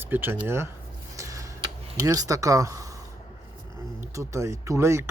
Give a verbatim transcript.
pieczenie. Jest taka tutaj tulejka